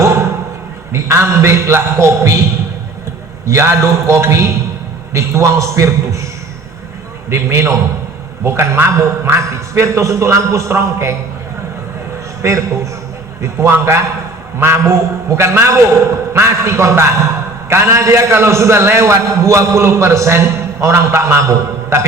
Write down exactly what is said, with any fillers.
diambillah kopi, diaduk kopi, dituang spiritus, diminum. Bukan mabuk, mati. Spiritus untuk lampu strongkeng. Spiritus dituangkan, mabuk, bukan mabuk, mati kontak. Karena dia kalau sudah lewat dua puluh persen orang tak mabuk, tapi